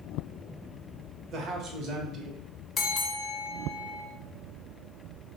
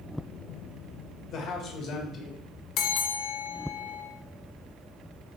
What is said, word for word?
The house was empty.